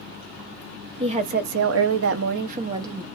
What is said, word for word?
He had set sail early that morning from London.